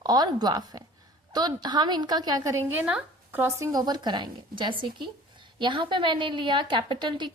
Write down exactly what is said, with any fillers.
और ड्वार्फ है। तो हम इनका क्या करेंगे ना, क्रॉसिंग ओवर कराएंगे। जैसे कि यहाँ पे मैंने लिया कैपिटल टी